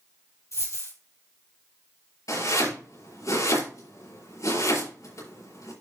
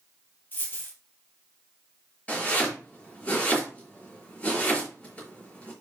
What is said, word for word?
(no speech)